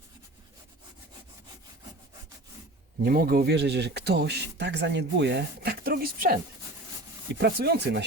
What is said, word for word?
Nie mogę uwierzyć, że ktoś tak zaniedbuje tak drogi sprzęt. I pracujący na